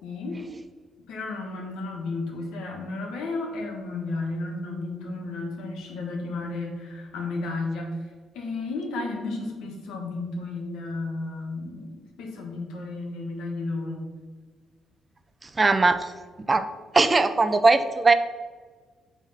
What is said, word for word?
Sì, però non, non ho vinto, questo era un europeo e un mondiale, non ho vinto nulla, non sono riuscita ad arrivare a medaglia. E in Italia invece spesso ho vinto il, ehm, spesso ho vinto le, le medaglie d'oro. Ah, ma, ma quando poi vai